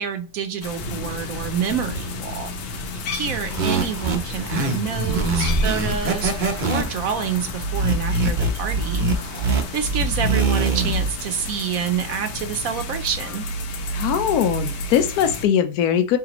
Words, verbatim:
their digital board or memory wall. Here, anyone can add notes, photos, or drawings before and after the party. This gives everyone a chance to see and add to the celebration. Oh, this must be a very good